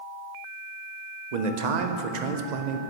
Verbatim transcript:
When the time for transplanting